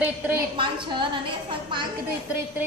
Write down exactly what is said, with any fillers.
Trit trit. Mang chớ là nè sang mang cái trit trit trit.